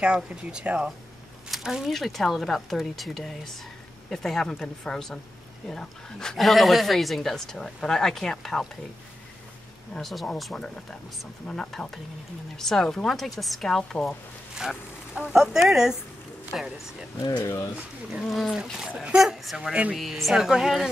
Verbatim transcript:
How could you tell? I can usually tell in about thirty-two days, if they haven't been frozen, you know. I don't know what freezing does to it, but I, I can't palpate. I was almost wondering if that was something. I'm not palpating anything in there. So if we want to take the scalpel. Uh, oh, there it is. There it is. Yeah. There it was. Okay. So what are we? So go ahead and